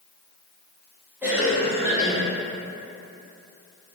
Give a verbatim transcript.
(no speech)